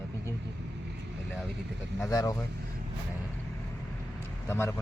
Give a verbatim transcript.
બીજી એટલે આવી રીતે કંઈક નજારો હોય અને તમારે પણ